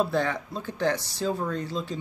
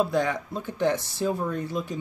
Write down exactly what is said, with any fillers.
Love that. Look at that silvery looking